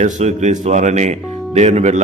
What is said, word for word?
యేసుక్రీస్తు వారని దేవుని బిడ్డ